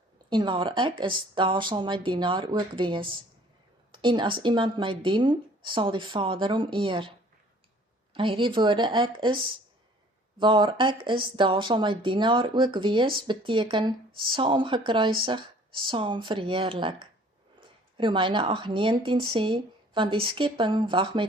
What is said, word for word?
En waar ek is, daar sal my dienaar ook wees. En as iemand my dien, sal die Vader hom eer. Hierdie woorde ek is, waar ek is, daar sal my dienaar ook wees, beteken saam gekruisig, saam verheerlik. Romeine agt negentien sê, want die skepping wag met